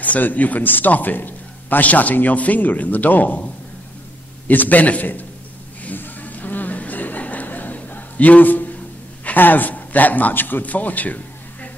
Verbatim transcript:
so that you can stop it by shutting your finger in the door. It's benefit. You have that much good fortune.